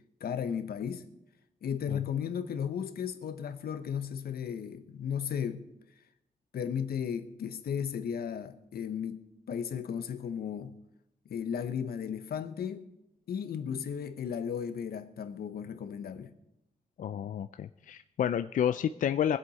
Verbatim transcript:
cara en mi país. Eh, te Mm. recomiendo que lo busques. Otra flor que no se suele, no se permite que esté, sería, en mi país se le conoce como eh, lágrima de elefante y inclusive el aloe vera tampoco es recomendable. Oh, ok. Bueno, yo sí tengo el